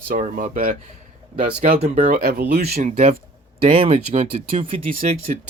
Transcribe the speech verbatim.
Sorry, my bad. The Skeleton Barrel Evolution def damage going to two fifty-six to